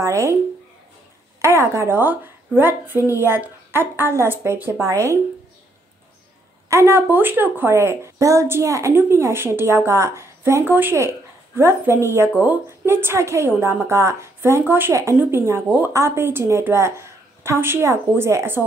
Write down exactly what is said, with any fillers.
ပါတယ်။အဲ့ဒါကတော့ Red Vignette et Atlas ပဲဖြစ်ပါတယ်။ Anna Bosch လို့ခေါ်တဲ့ Belgian အနုပညာရှင်တစ်ယောက်က Van Gogh ရဲ့ Red Vignette ကိုနှစ်ချိုက်ခဲ့ရုံသာမက Van Gogh ရဲ့အနုပညာကိုအားပေးခြင်းတဲ့အတွက် ၁၈၉၀ အစော